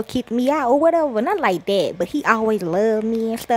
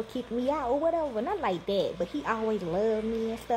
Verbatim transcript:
kick me out or whatever. Not like that, but he always loved me and stuff.